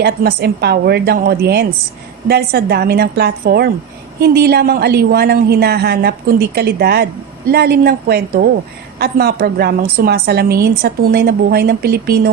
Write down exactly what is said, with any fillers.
at mas empowered ang audience dahil sa dami ng platform. Hindi lamang aliwan ang hinahanap kundi kalidad, lalim ng kwento at mga programang sumasalamin sa tunay na buhay ng Pilipino.